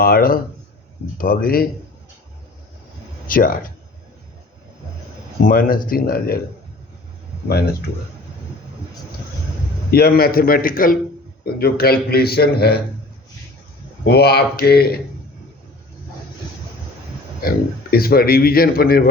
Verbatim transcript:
બાળ ભાગે ચાર, माइनस तीन आ जाएगा, माइनस टू है। यह मैथमेटिकल जो कैलकुलेशन है वो आपके इस पर रिवीजन पर निर्भर